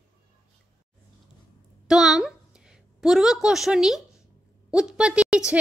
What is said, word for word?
તો આમ પૂર્વ કોષોની ઉત્પત્તિ છે